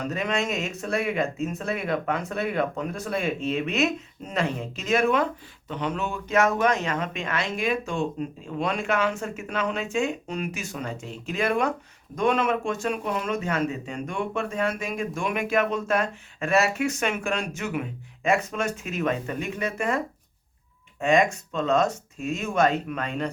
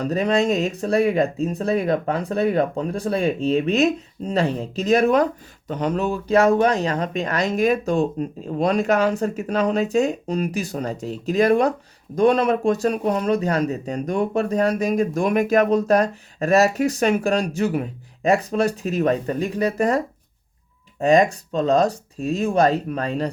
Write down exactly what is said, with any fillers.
पंद्रह में आएंगे, एक से लगेगा, तीन से लगेगा, पाँच से लगेगा, पंद्रह से लगेगा, ये भी नहीं है। क्लियर हुआ? तो हम लोग को क्या हुआ, यहाँ पे आएंगे तो वन का आंसर कितना होना चाहिए, उनतीस होना चाहिए। क्लियर हुआ? दो नंबर क्वेश्चन को हम लोग ध्यान देते हैं, दो पर ध्यान देंगे। दो में क्या बोलता है, रैखिक समीकरण युग्म एक्स प्लस थ्री वाई, तो लिख लेते हैं x plus three Y minus